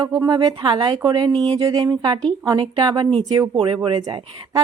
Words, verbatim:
এরকমভাবে থালায় করে নিয়ে যদি আমি কাটি অনেকটা আবার নিচেও পড়ে পড়ে যায়।